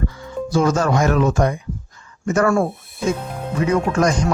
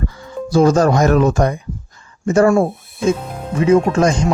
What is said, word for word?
जोरदार व्हायरल होत आहे. मित्रांनो, एक व्हिडिओ कुठलाही